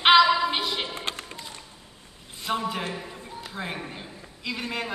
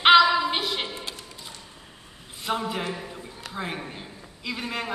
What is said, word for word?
our mission. Someday they'll be praying there. Even the man